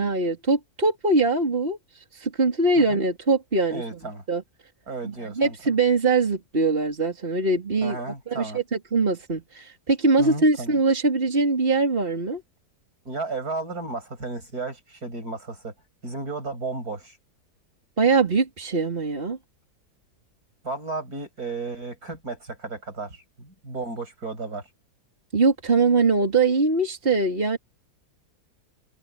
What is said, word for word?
Hayır. Top topu ya bu. Sıkıntı Hı değil hı. hani top yani İyi, tamam. sonuçta. Öyle diyorsan Hepsi tamam. benzer zıplıyorlar zaten. Öyle Hı bir hı, aklına bir şey tamam. takılmasın. Peki Hı masa hı, tenisine tamam. ulaşabileceğin bir yer var mı? Ya eve alırım masa tenisi ya. Hiçbir şey değil masası. Bizim bir oda bomboş. Bayağı büyük bir şey ama ya. Vallahi bir e, kırk metrekare kadar bomboş bir oda var. Yok tamam hani o da iyiymiş de yani